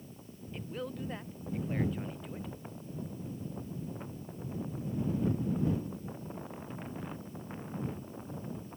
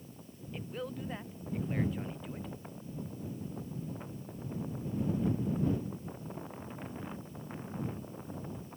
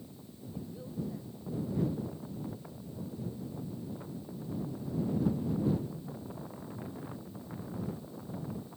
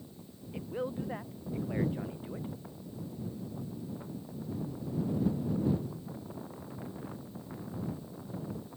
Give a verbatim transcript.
It will do that, declared Johnny Dooit.